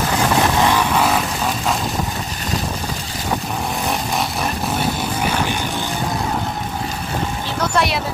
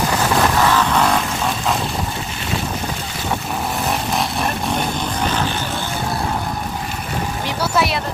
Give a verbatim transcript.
Widzą za jeden.